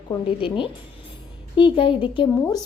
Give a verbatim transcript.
ಕೊಂಡಿದ್ದೀನಿ. ಈಗ ಇದಕ್ಕೆ ಮೂರು